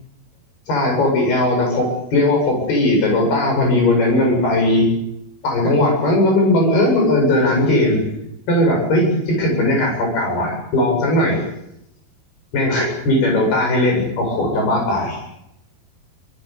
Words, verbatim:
ใช่ปกติแอลจะครบเรียกว่าครบตีแต่โดต้าพอดีวันนั้นมันไปต่างจังหวัดมั้งแล้วมันบังเอิญบังเอิญเจอร้านเกมก็เลยแบบเฮ้ยคิดถึงบรรยากาศเก่าๆอ่ะลองสักหน่อยแม่งมีแต่โดต้าให้เล่นโอ้โหจะบ้าตาย